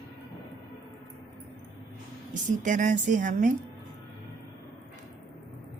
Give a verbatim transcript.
इसी तरह से हमें